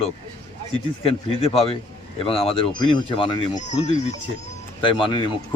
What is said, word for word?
লোক CT scan ফ্রিতে পাবে এবং আমাদের ওপিনিয়ন হচ্ছে মাননীয় মুখ্যমন্ত্রী দিচ্ছে, তাই মাননীয় মুখ্য